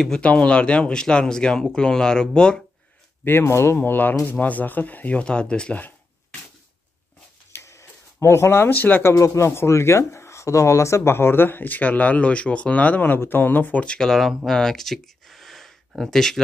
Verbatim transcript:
Bu tomonlarda ham g'ishtlarimizga ham uklonlari bor. Bemalol mollarimiz mazza qilib yotadi do'stlar. Molxonamiz shlaka blok bilan qurilgan. Xudo xolasa bahorda ichkarilari loyishvo qilinadi. Mana bu tomondan fortchkalar ham kichik teshiklar